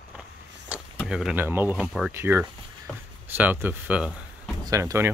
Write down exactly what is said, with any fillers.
We have it in a mobile home park here south of uh, San Antonio.